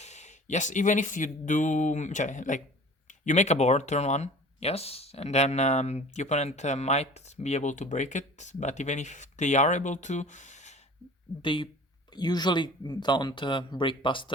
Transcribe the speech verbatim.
Yes, even if you do, like, you make a board turn one, yes, and then um, the opponent uh, might be able to break it, but even if they are able to, they usually don't uh, break past